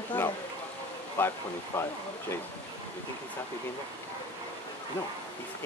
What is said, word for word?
No. five twenty-five. Jason, do you think he's happy being there? No. He's